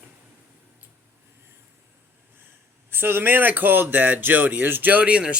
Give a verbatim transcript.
So the man I called Dad, Jody. There's Jody and there's